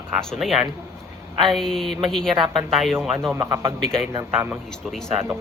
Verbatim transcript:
kaso na yan, ay mahihirapan tayong ano, makapagbigay ng tamang history sa